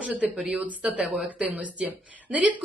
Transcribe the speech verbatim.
продовжити період статевої активності. Нерідко